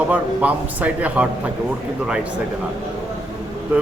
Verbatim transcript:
সবার বাম সাইডে হার্ট থাকে, ওর কিন্তু রাইট সাইডে হার্ট। তো